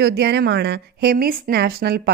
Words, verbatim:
ഉദ്യാനമാണ് Hemis national park.